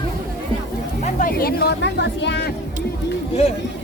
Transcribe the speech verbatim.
มันบ่เห็นรถมันบ่เสีย